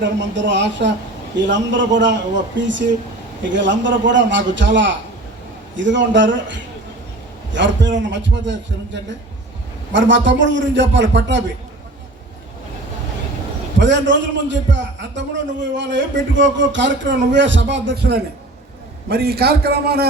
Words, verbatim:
హనుమంతరు ఆశ వీళ్ళందరూ కూడా పీసీ వీళ్ళందరూ కూడా నాకు చాలా ఇదిగా ఉంటారు. ఎవరి పేరు మర్చిపోతే క్షమించండి. మరి మా తమ్ముడు గురించి చెప్పాలి. పట్టాభి పదిహేను రోజుల ముందు చెప్పా, ఆ తమ్ముడు నువ్వు ఇవాళ ఏం పెట్టుకోకు, కార్యక్రమం నువ్వే సభాధ్యక్షులని. మరి ఈ కార్యక్రమాన్ని